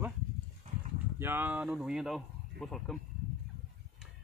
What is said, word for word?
Ya nó nuôi đâu, có sọt cơm.